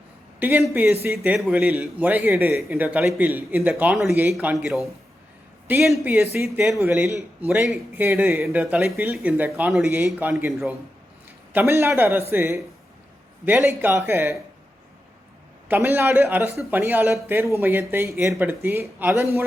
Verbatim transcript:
TNPSC தேர்வுகளில் முறைகேடு என்ற தலைப்பில் இந்த காணொளியை காண்கிறோம். டிஎன்பிஎஸ்சி தேர்வுகளில் முறைகேடு என்ற தலைப்பில் இந்த காணொளியை காண்கின்றோம். தமிழ்நாடு அரசு வேலைக்காக தமிழ்நாடு அரசு பணியாளர் தேர்வு மையத்தை ஏற்படுத்தி அதன் மூலம்